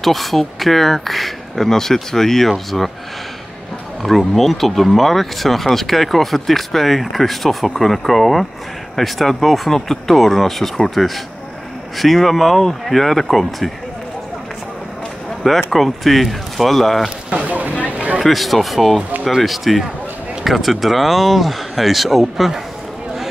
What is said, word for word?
Toffelkerk. En dan zitten we hier op de Roermond op de markt. En we gaan eens kijken of we dicht bij Christoffel kunnen komen. Hij staat bovenop de toren als het goed is. Zien we hem al? Ja, daar komt hij. Daar komt hij. Voilà. Christoffel, daar is hij. Kathedraal, hij is open.